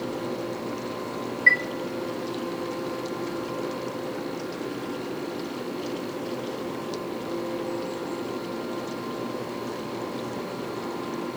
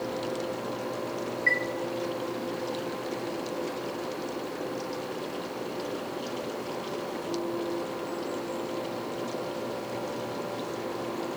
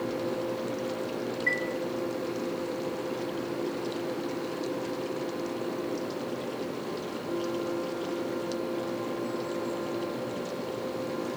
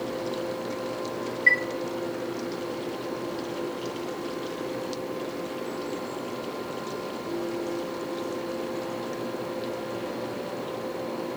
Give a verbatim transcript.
(no speech)